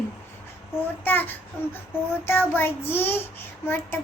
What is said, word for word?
ಊಟ ಊಟ ಬಜ್ಜಿ ಮತ್ತು